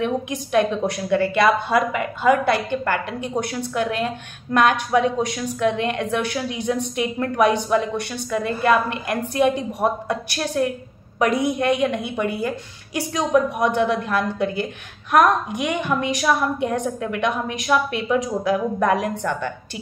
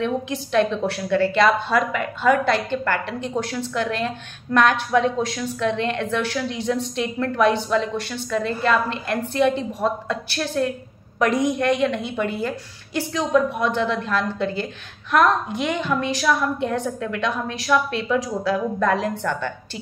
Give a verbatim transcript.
वो किस टाइप के क्वेश्चन कर रहे हैं, क्या आप हर हर टाइप के पैटर्न के क्वेश्चंस कर रहे हैं, मैच वाले क्वेश्चंस कर रहे हैं, एजर्शन रीजन स्टेटमेंट वाइज वाले क्वेश्चंस कर रहे हैं, क्या आपने एनसीईआरटी बहुत अच्छे से पढ़ी है या नहीं पढ़ी है, इसके ऊपर बहुत ज़्यादा ध्यान करिए। हाँ, ये हमेशा हम कह सकते हैं बेटा, हमेशा पेपर जो होता है वो बैलेंस आता है, ठीक